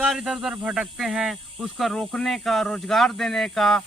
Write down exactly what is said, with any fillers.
इधर उधर भटकते हैं उसको रोकने का, रोजगार देने का